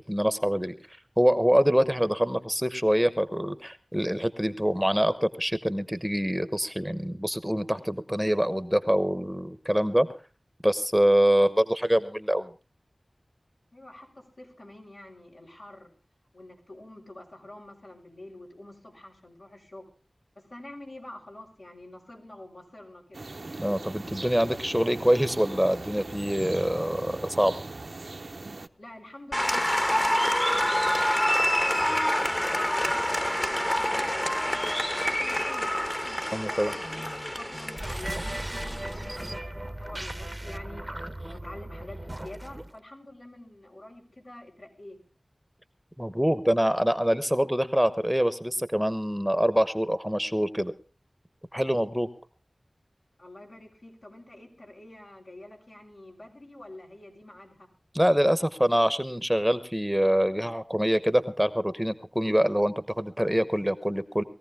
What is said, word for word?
ان انا اصحى بدري. هو هو اه دلوقتي احنا دخلنا في الصيف شويه، فالحته دي بتبقى معاناه اكتر في الشتاء، ان انت تيجي تصحي من بص تقومي من تحت البطانيه بقى والدفا والكلام ده. بس آه، برضو حاجه ممله قوي. ايوه، حتى الصيف كمان يعني الحر، وانك تقوم تبقى سهران مثلا بالليل وتقوم الصبح عشان تروح الشغل. بس هنعمل ايه بقى، خلاص يعني نصيبنا ومصيرنا كده. اه طب انت الدنيا عندك الشغل ايه، كويس ولا الدنيا فيه آه، صعب؟ لا الحمد لله الدنيا كويسة يعني. الحمد لله. يعني الفترة الأخيرة آه، يعتبر نضجت يعني، وبتعلم حاجات بزيادة، فالحمد لله من قريب كده اترقيت. مبروك. ده انا انا انا لسه برضو داخل على ترقيه، بس لسه كمان اربع شهور او خمس شهور كده. طب حلو، مبروك. الله يبارك فيك. طب انت ايه الترقية جاية لك يعني بدري ولا هي دي ميعادها؟ لا للاسف انا عشان شغال في آه، جهه حكوميه كده، فانت عارف الروتين الحكومي بقى، اللي هو انت بتاخد الترقيه كل كل كل